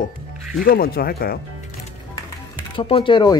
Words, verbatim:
이거 먼저 할까요? 첫 번째로